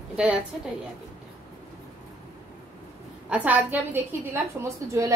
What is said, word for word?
এটা যাচ্ছে, এটা ইয়াররিংটা। আচ্ছা, আজকে আমি দেখিয়ে দিলাম সমস্ত জুয়েলারি